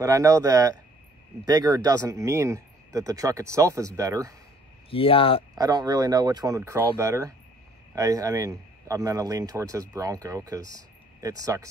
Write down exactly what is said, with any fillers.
but I know that bigger doesn't mean that the truck itself is better. Yeah. I don't really know which one would crawl better. I, I mean, I'm going to lean towards his Bronco because it sucks